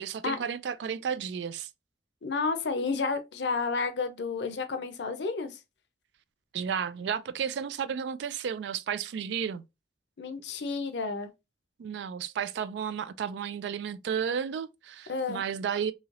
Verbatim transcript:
Ele só tem Ah, quarenta quarenta dias. nossa, e já, já larga do. Eles já comem sozinhos? Já, já porque você não sabe o que aconteceu, né? Os pais fugiram. Mentira. Não, os pais estavam ama- estavam ainda alimentando, Ah, mas daí